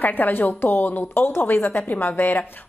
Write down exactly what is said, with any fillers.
cartela de outono, ou talvez até primavera,